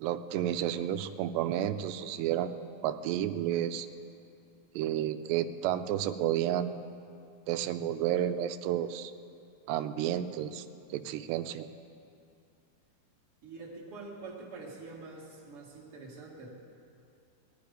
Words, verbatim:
la optimización de sus componentes, o si eran compatibles, eh, qué tanto se podían desenvolver en estos ambientes de exigencia. ¿Y a ti cuál, cuál te parecía más, más interesante?